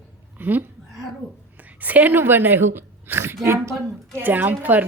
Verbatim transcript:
હમ શેનું બનાવ્યું? જામફળ.